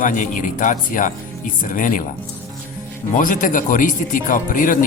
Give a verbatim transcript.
iritacија i crvenila. Možete ga koristiti kao prirodni